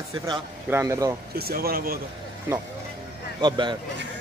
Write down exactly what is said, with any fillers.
Grazie, fra. Grande, bro. Ci stiamo fare una foto? No. Va bene.